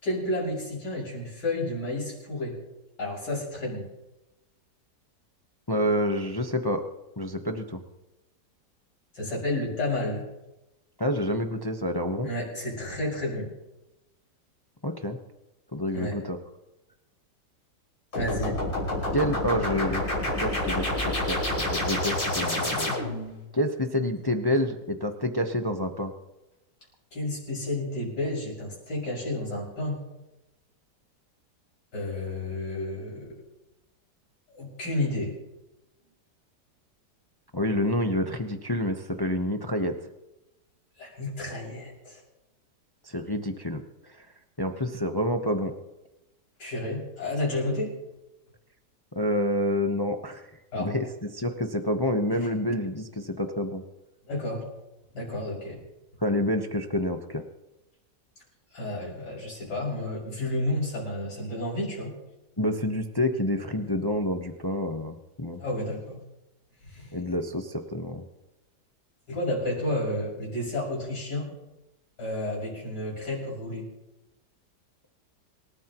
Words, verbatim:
Quel plat mexicain est une feuille de maïs fourrée? Alors ça, c'est très bon. Euh, je sais pas. Je sais pas du tout. Ça s'appelle le tamal. Ah, j'ai jamais goûté, ça a l'air bon. Ouais, c'est très très bon. Ok. Faudrait que je goûte Ouais, après. vas-y. Quelle... Oh, je... je déteste ce nom. Quelle spécialité belge est un steak haché dans un pain? Quelle spécialité belge est un steak haché dans un pain? Euh... Aucune idée. Oui, le nom, il va être ridicule, mais ça s'appelle une mitraillette. La mitraillette. C'est ridicule. Et en plus, c'est vraiment pas bon. Purée. Ah, t'as déjà goûté? Euh, non. Mais Ah, c'est sûr que c'est pas bon, et même les Belges ils disent que c'est pas très bon. d'accord. D'accord, ok. Enfin, les Belges que je connais en tout cas. Ah, bah, je sais pas. Moi, vu le nom, ça m'a- ça me donne envie, tu vois. Bah, c'est du steak et des frites dedans, dans du pain, euh, bon. Ah ouais, d'accord. Et de la sauce certainement. C'est quoi, d'après toi, euh, le dessert autrichien euh, avec une crêpe roulée?